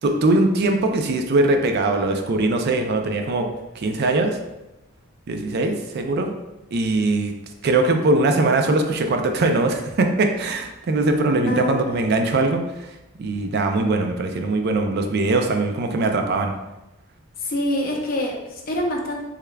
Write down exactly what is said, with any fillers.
Tu- tuve un tiempo que sí estuve repegado, lo descubrí, no sé, cuando tenía como quince años, dieciséis seguro. Y creo que por una semana solo escuché Cuarteto de Nos. Tengo ese problemita cuando me engancho a algo. Y nada, muy bueno, me parecieron muy buenos. Los videos también como que me atrapaban. Sí, es que eran bastante